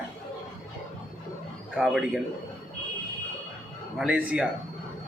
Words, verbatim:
காவடிகள் மலேசியா